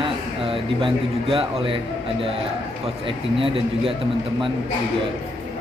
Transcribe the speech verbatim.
Uh, dibantu juga oleh ada coach actingnya dan juga teman-teman juga